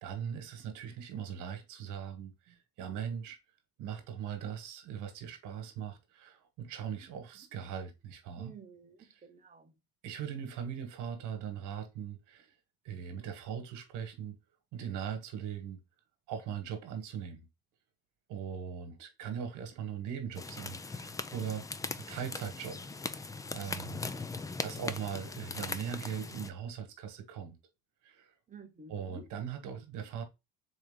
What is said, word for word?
dann ist es natürlich nicht immer so leicht zu sagen: „Ja Mensch, mach doch mal das, äh, was dir Spaß macht und schau nicht aufs Gehalt“, nicht wahr? Mhm, genau. Ich würde dem Familienvater dann raten, äh, mit der Frau zu sprechen und ihr nahezulegen, auch mal 'n Job anzunehmen. Und kann ja auch erst mal nur 'n Nebenjob sein oder 'n Teilzeitjob, ähm, dass auch mal, äh, ja, mehr Geld in die Haushaltskasse kommt. Mhm. Und dann hat auch der Va